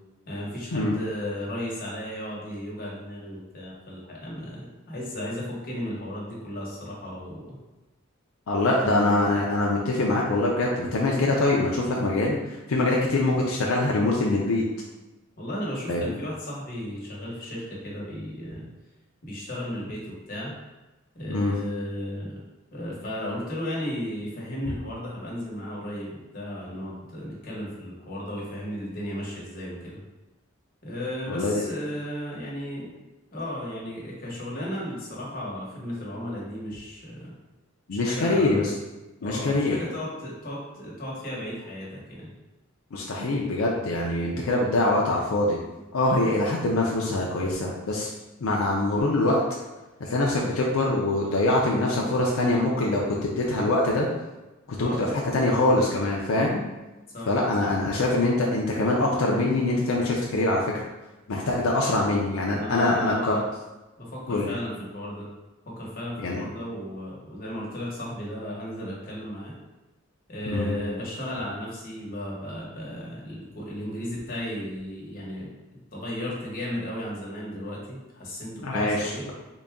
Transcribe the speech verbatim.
آآ ما فيش حد إمم. ريّس عليّا يقعد يوجع دماغي وبتاع، فالحقيقة م عايز عايز أفُكِّني من الحوارات دي كلّها الصراحة و الله! ده أنا أنا أنا متّفق معاك والله بجد، ما تعمل كده طيب، ما تشوف لك مجال، في مجالات كتير ممكن تشتغلها remotely من البيت. والله أنا باشوف كان فاهم؟ في واحد صاحبي شغّال في شركة كده بي بيشتغل من البيت وبتاع، إمم. آآ فقُلت له يعني يفهّمني الحوار ده، هابقى أنزل معاه قريب وبتاع، نقعد نتكلّم في الحوار ده ويفهّمني الدنيا ماشية إزاي وكده. آآ بس والله يعني آه، يعني كشُغلانة الصراحة خدمة العُملا دي مش مش مش حاجة career مش آه، مش حاجة career. تقعد ت تقعد تقعد فيها بقية حياتك يعني. مستحيل بجد، يعني أنت كده بتضيّع وقت على الفاضي. آه، هي إلى حدٍ ما فلوسها كويسة، بس مع مرور الوقت هتلاقي نفسك بتكبر وضيّعت من نفسك فرص تانية ممكن لو كنت اديتها الوقت ده، كنت ممكن تبقى في آه، حتة تانية خالص كمان، فاهم؟ صح، فلأ، أنا صح. أنا شايف إن أنت أنت كمان أكتر منّي إن أنت تعمل shift career على فكرة، محتاج ده أسرع منّي، يعني أنا أنا أنا ك أنا بافكّر قُل لي. فعلًا في الحوار ده، بافكّر فعلًا في يعني الحوار ده و وزي ما قُلت لك صاحبي ده هانزل أتكلّم معاه. إمم. آآ باشتغل على نَفْسي ب ب ب الك الإنجليزي بتاعي يعني اتغيّرت جامد أوي عن زمان دلوقتي، حسّنته كويس عاش. أوي.